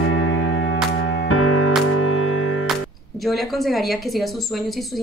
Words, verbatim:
Yo le aconsejaría que siga sus sueños y sus